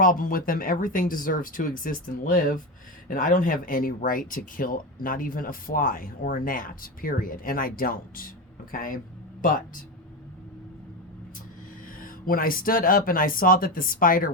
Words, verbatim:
problem with them. Everything deserves to exist and live, and I don't have any right to kill not even a fly or a gnat, period. And I don't, okay? But when I stood up and I saw that the spider